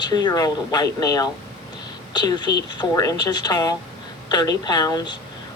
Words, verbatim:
two-year-old white male, two feet four inches tall, thirty pounds,